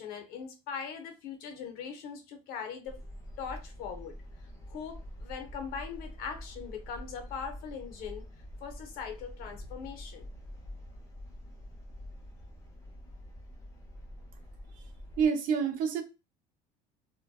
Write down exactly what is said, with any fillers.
and inspire the future generations to carry the torch forward. Hope, when combined with action, becomes a powerful engine for societal transformation. Yes, your emphasis